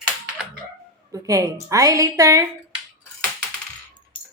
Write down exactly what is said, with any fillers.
Okay. Ay, later.